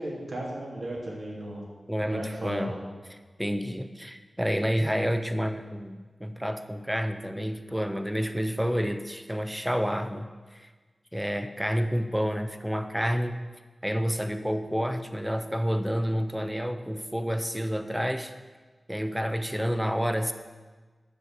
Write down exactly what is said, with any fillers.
em casa, minha mulher também não, Não é não é muito fã, fã. não. Entendi. Cara, aí na Israel tinha uma, um, um prato com carne também, que, pô, é uma das minhas coisas favoritas, que chama shawarma, que é carne com pão, né? Fica uma carne, aí eu não vou saber qual o corte, mas ela fica rodando num tonel com fogo aceso atrás, e aí o cara vai tirando na hora, assim.